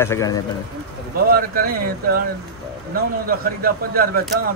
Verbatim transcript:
ऐसा करने पर और करें तो नौ नौ का खरीदा पंजा रुपया